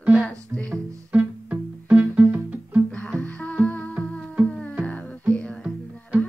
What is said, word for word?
besties.